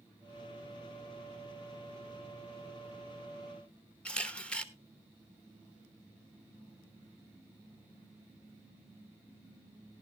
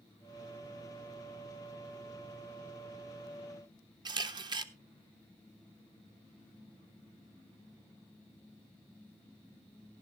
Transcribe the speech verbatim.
(no speech)